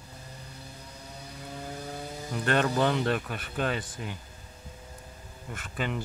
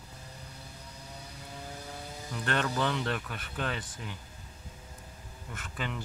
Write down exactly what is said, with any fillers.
Darbanda Qashqaisi Ushkanja